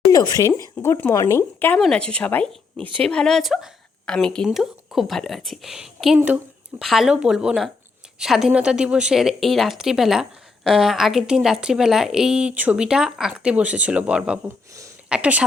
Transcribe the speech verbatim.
Hello friend, good morning. কেমন আছো সবাই? নিশ্চয়ই ভালো আছো। আমি কিন্তু খুব ভালো আছি, কিন্তু ভালো বলবো না। স্বাধীনতা দিবসের এই রাত্রিবেলা, আগের দিন রাত্রিবেলা এই ছবিটা আঁকতে বসেছিল বরবাবু। একটা